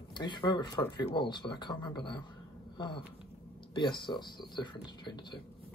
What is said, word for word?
I used to remember front feet walls, but I can't remember now. Ah. But yes, that's the difference between the two.